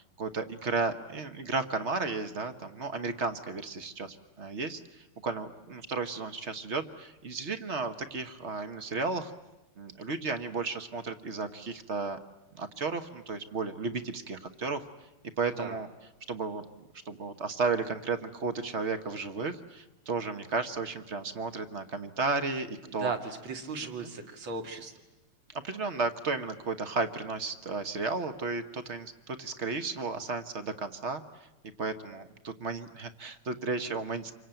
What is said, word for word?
Какая-то игра, э, игра в кальмара есть, да, там, ну, американская версия сейчас а, есть. Буквально, ну, второй сезон сейчас идет. И действительно, в таких а, именно сериалах м, люди, они больше смотрят из-за каких-то актеров, ну, то есть более любительских актеров, и Да. поэтому, чтобы вот, чтобы вот оставили конкретно какого-то человека в живых, тоже, мне кажется, очень прям смотрят на комментарии и кто. Да, то есть прислушиваются к сообществу. Определенно, да, кто именно какой-то хайп приносит, а, сериалу, то и тот и тот и, скорее всего, останется до конца. И поэтому тут мани тут речь о монет